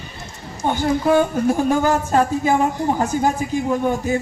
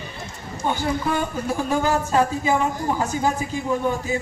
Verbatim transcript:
অসংখ্য ধন্যবাদ। সাথীকে আমার খুব হাসি পাচ্ছে, কি বলবো।